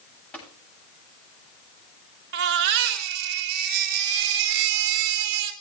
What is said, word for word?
(no speech)